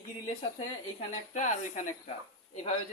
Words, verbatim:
গ্রিলের সাথে এখানে একটা আর এখানে একটা এইভাবে